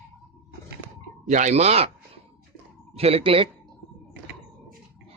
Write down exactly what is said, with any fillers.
ใหญ่มากเทเล็กๆ